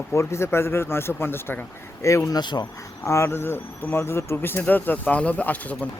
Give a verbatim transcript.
Four পিসের price হবে নয়শো পঞ্চাশ টাকা এই উন্নাসহ। আর তোমার যদি টু পিস নিতে হয় তাহলে হবে আটশো পঞ্চাশ।